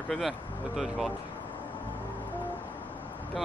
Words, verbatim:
Coisa, eu tô de volta.